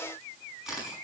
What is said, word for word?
(no speech)